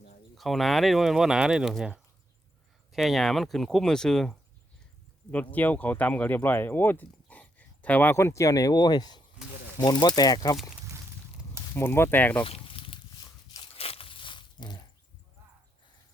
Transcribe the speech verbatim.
เข้าหนาได้ด้วยว่าหนาได้ด้วยเนี่ยแค่หญ้ามันขึ้นคุ้มมือซื้อรถเกี่ยวเขาตำก็เรียบร้อยโอ้ถ้าว่าคนเกี่ยวเนี่ยโอ้ยหมุนบ่แตกครับหมุนบ่แตกดอก